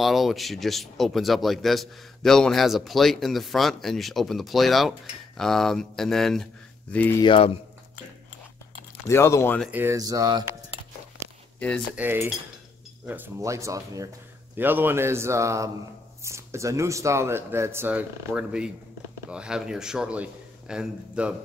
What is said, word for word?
model, which just opens up like this. The other one has a plate in the front, and you just open the plate out. Um, and then the um, the other one is uh, is a we got some lights off in here. The other one is um, it's a new style that that's uh, we're going to be uh, having here shortly, and the